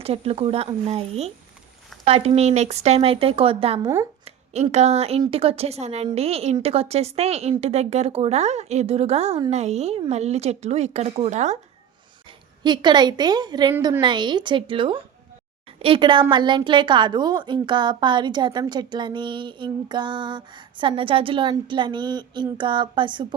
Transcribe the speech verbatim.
చెట్లు కూడా ఉన్నాయి. వాటిని నెక్స్ట్ టైం అయితే కోద్దాము. ఇంకా ఇంటికి వచ్చేసానండి. ఇంటికి వచ్చేస్తే ఇంటి దగ్గర కూడా ఎదురుగా ఉన్నాయి మల్లి చెట్లు. ఇక్కడ కూడా ఇక్కడైతే రెండు ఉన్నాయి చెట్లు. ఇక్కడ మల్లెంట్లే కాదు, ఇంకా పారిజాతం చెట్లని, ఇంకా సన్నజాజులు అంట్లని, ఇంకా పసుపు